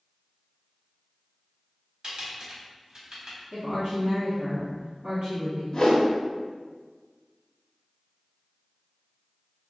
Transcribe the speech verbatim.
If Archie married her, Archie would be